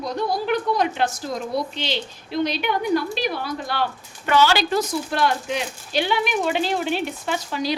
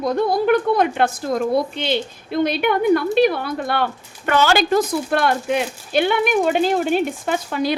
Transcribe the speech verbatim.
போது உங்களுக்கும் ஒரு ட்ரஸ்ட் வரும். ஓகே இவங்ககிட்ட வந்து நம்பி வாங்கலாம், ப்ராடக்ட்டும் சூப்பராக இருக்குது, எல்லாமே உடனே உடனே டிஸ்பேச் பண்ணி